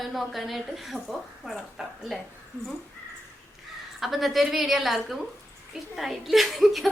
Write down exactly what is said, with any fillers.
നോക്കാനായിട്ട്. അപ്പോൾ വളർത്താം അല്ലേ. അപ്പം ഇന്നത്തെ ഒരു വീഡിയോ എല്ലാവർക്കും ഇഷ്ടമായിട്ടില്ല.